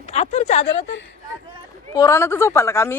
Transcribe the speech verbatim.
आतर चादर तर पोरानं तर झोपायला का मी